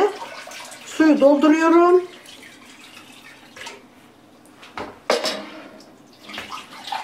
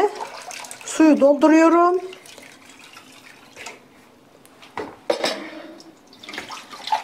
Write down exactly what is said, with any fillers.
Suyu dolduruyorum.